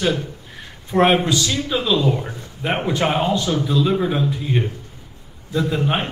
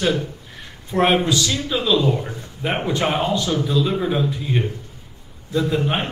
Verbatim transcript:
said, "For I have received of the Lord that which I also delivered unto you, that the night